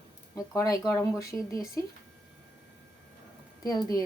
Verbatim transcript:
কড়াই গরম বসিয়ে দিয়েছি, তেল দিয়ে